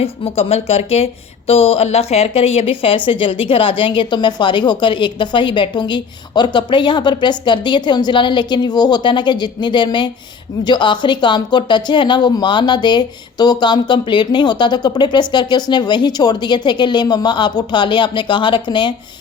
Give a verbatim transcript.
मुकम्मल करके तो अल्लाह खैर करे, ये भी खैर से जल्दी घर आ जाएंगे तो मैं फ़ारिग होकर एक दफ़ा ही बैठूंगी। और कपड़े यहाँ पर प्रेस कर दिए थे उन्जिला ने, लेकिन वो होता है ना कि जितनी देर में जो आखिरी काम को टच है ना वो माँ ना दे तो वो काम कंप्लीट नहीं होता। तो कपड़े प्रेस करके उसने वहीं छोड़ दिए थे कि ले मम्मा आप उठा लें, आपने कहाँ रखने हैं।